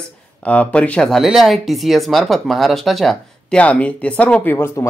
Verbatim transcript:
परीक्षा झालेल्या आहेत टी सी एस मार्फत महाराष्ट्राच्या, त्या आम्ही ते सर्व पेपर्स तुम्हाला